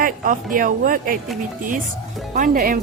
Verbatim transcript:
of their work activities on the environment.